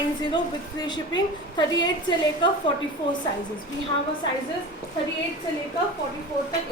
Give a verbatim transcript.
Zero with free shipping thirty eight से लेकर forty four sizes. We have a sizes thirty eight से लेकर forty four तक